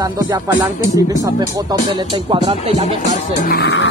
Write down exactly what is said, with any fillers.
Dando de apalante, escribir esa P J o T L T en cuadrante y a dejarse.